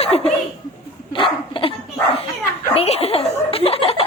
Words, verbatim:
Bigyan.